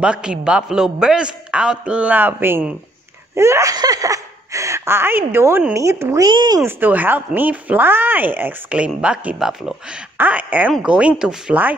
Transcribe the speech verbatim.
Bucky Buffalo burst out laughing. "I don't need wings to help me fly," exclaimed Bucky Buffalo. "I am going to fly